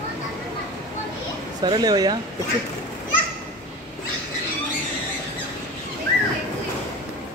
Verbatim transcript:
సరేలేవయ్యా చెప్పు.